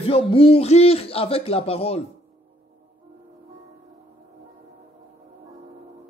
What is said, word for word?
devions mourir avec la parole.